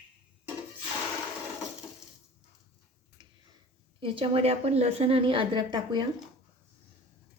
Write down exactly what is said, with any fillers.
याच्यामध्ये आपण लसूण आणि अद्रक टाकूया.